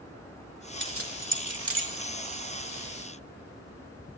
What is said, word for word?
(no speech)